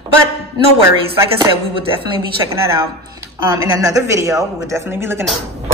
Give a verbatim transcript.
But no worries. Like I said, we will definitely be checking that out um, in another video. We will definitely be looking at